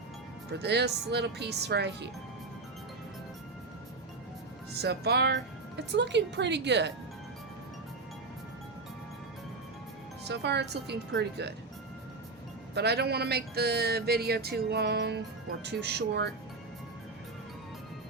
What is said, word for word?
for this little piece right here. So far, it's looking pretty good. So far, it's looking pretty good. But I don't want to make the video too long or too short.